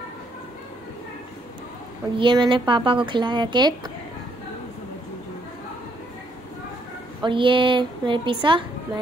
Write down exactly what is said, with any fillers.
और ये मैंने पापा को खिलाया केक। और ये मेरे पिज़्ज़ा।